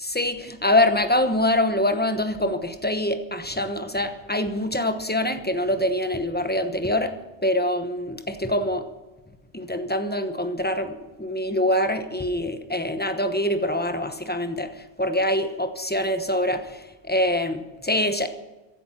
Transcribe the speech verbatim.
Sí, a ver, me acabo de mudar a un lugar nuevo, entonces como que estoy hallando, o sea, hay muchas opciones que no lo tenía en el barrio anterior, pero mm, estoy como intentando encontrar mi lugar y eh, nada, tengo que ir y probar básicamente, porque hay opciones de sobra. Eh, sí, ya-